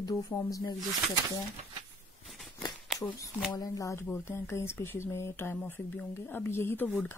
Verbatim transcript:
दो फॉर्म्स में एग्जिस्ट करते हैं, स्मॉल एंड लार्ज बोलते हैं। कई स्पीशीज में ट्राइमॉर्फिक भी होंगे। अब यही तो वुड